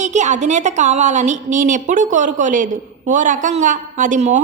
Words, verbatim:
నీకు అధినేత కావాలని నేనెప్పుడూ కోరుకోలేదు. ఓ రకంగా అది మోహన్